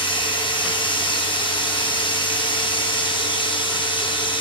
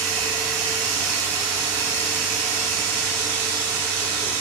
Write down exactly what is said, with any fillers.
(no speech)